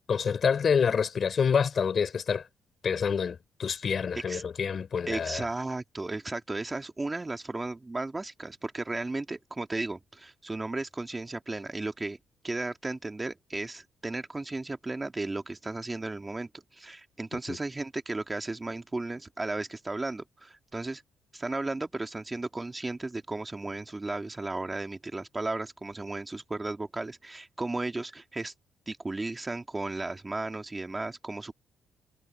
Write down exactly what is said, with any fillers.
Concentrarte en la respiración basta, no tienes que estar pensando en tus piernas al Ex- mismo tiempo, en la... exacto, exacto. Esa es una de las formas más básicas, porque realmente, como te digo, su nombre es conciencia plena y lo que quiere darte a entender es tener conciencia plena de lo que estás haciendo en el momento. Entonces hay gente que lo que hace es mindfulness a la vez que está hablando. Entonces, están hablando, pero están siendo conscientes de cómo se mueven sus labios a la hora de emitir las palabras, cómo se mueven sus cuerdas vocales, cómo ellos gesticulizan con las manos y demás, cómo su